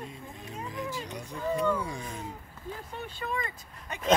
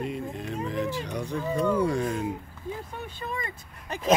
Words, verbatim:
Image, how's it going? You're so short. I can't